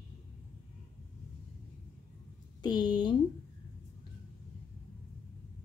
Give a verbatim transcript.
तीन,